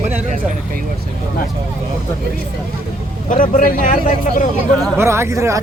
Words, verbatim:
ಬರೋ ಬರೋ ಬರೋ ಆಗಿದ್ರೆ